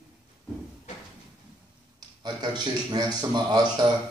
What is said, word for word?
Атаксил меарсама аалла